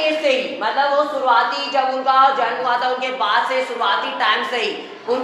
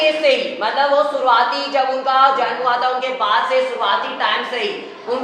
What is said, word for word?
से ही, मतलब वो शुरुआती जब उनका जन्म हुआ था उनके बाद से शुरुआती टाइम से ही